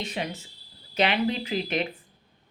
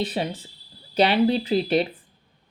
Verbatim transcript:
Patients can be treated